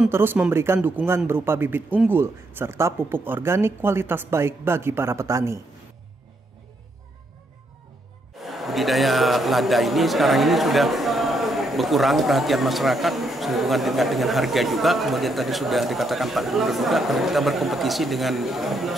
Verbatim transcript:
terus memberikan dukungan berupa bibit unggul serta pupuk organik kualitas baik bagi para petani. Budidaya lada ini sekarang ini sudah berkurang perhatian masyarakat sehubungan dengan dengan harga juga. Kemudian tadi sudah dikatakan Pak Gubernur juga, kalau kita berkompetisi dengan